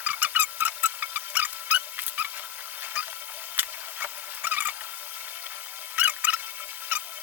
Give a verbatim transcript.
(no speech)